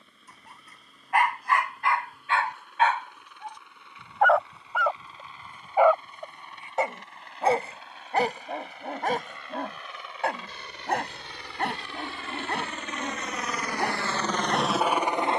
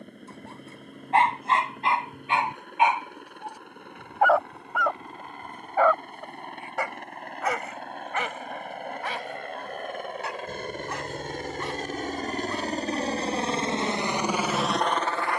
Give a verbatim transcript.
(no speech)